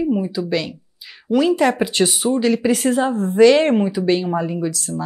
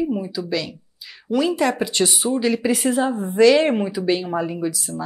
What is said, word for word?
muito bem. Um intérprete surdo, ele precisa ver muito bem uma língua de sinais.